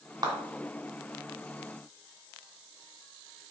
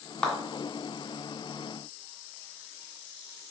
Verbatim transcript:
(no speech)